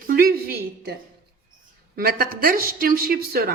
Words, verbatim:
plus vite. ما تقدرش تمشي بسرعة.